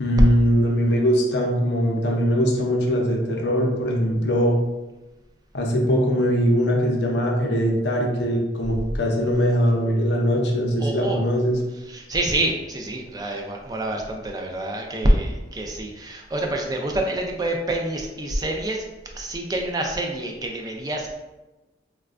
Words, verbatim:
Mm, a mí me gustan, como también me gustan mucho las de terror. Por ejemplo, hace poco me vi una que se llama Hereditary, que como casi no me deja dormir en la noche, no sé si la Oh, conoces. sí, sí, sí, sí, la- mo- mola bastante, la verdad que, que sí. O sea, pues si te gustan ese tipo de pelis y series, sí que hay una serie que deberías